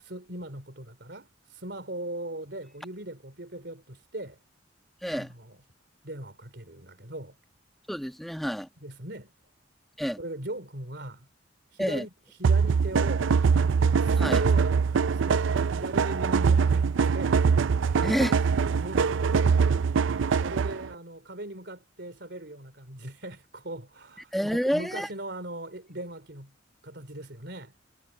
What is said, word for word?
す今のことだからスマホでこう指でこうピョピョピョっとして、ええ、あの電話をかけるんだけど、そうですね、はい。ですね。ええ、これがジョー君は左、ええ、左手を、はい。ええ、あの壁に向かって喋るような感じでこう、ええ、昔のあの電話機の形ですよね。